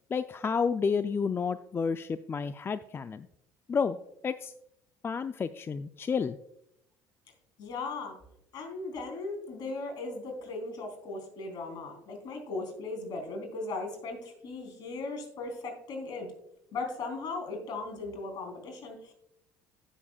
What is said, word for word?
Like, how dare you not worship my headcanon? Bro, it's fan fiction, chill. Yeah, and then there is the cringe of cosplay drama. Like, my cosplay is better because I spent three years perfecting it, but somehow it turns into a competition.